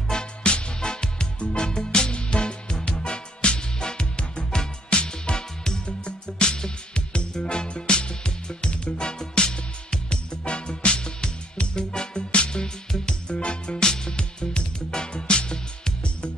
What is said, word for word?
(no speech)